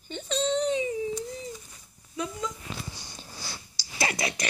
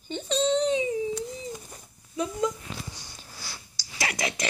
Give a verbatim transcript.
Mama. Da, da, da.